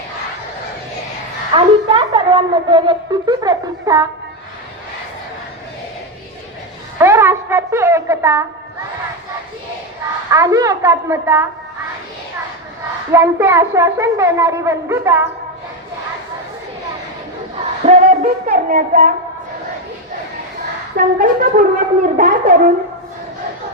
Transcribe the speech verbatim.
आणि त्या सर्वांमध्ये व्यक्तीची प्रतिष्ठा व राष्ट्राची एकता आणि एकात्मता यांचे आश्वासन देणारी बंधुता प्रवर्धित करण्याचा संकल्पपूर्वक निर्धार करून